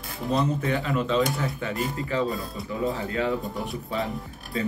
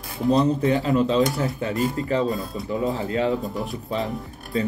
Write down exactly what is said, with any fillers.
¿Cómo han ustedes anotado esas estadísticas? Bueno, con todos los aliados, con todos sus fans.